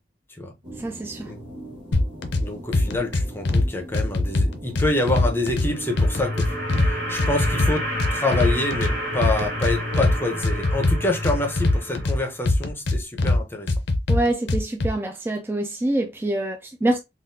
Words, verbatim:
Tu vois. Ça, c'est sûr. Donc au final, tu te rends compte qu'il y a quand même un dés... il peut y avoir un déséquilibre. C'est pour ça que je pense qu'il faut travailler, mais pas, pas, être, pas trop être zélé. En tout cas, je te remercie pour cette conversation. C'était super intéressant. Ouais, c'était super. Merci à toi aussi. Et puis, euh, merci.